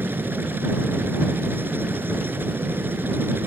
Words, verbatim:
(no speech)